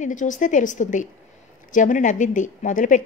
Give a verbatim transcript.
నిన్ను చూస్తే తెలుస్తుంది. జమున నవ్వింది. మొదలుపెట్టు